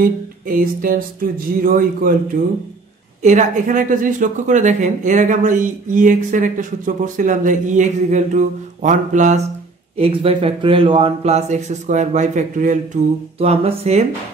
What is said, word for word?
h tends to zero equal to, এরা এখানে একটা জিনিস লক্ষ্য করে দেখেন, এর আগে আমরা ই এক্স এর একটা সূত্র পড়ছিলাম যে ই x equal to one plus x by factorial one plus x square by factorial two. তো আমরা সেম